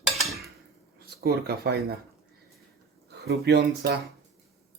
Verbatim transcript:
Skórka fajna, chrupiąca.